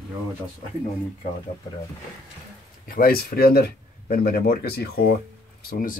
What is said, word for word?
Ja, das habe ich noch nie gehabt. Aber äh, ich weiss, früher, wenn wir am Morgen sind gekommen, besonders